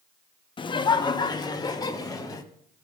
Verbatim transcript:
(no speech)